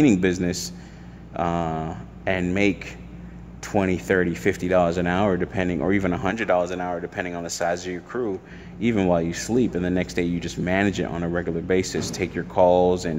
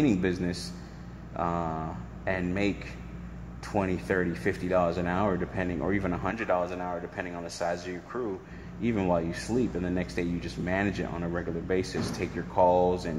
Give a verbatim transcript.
business uh, and make twenty, thirty, fifty dollars an hour, depending, or even one hundred dollars an hour, depending on the size of your crew, even while you sleep. And the next day you just manage it on a regular basis, take your calls and